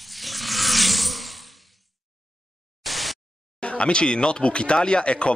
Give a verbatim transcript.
Amici di Notebook Italia, ecco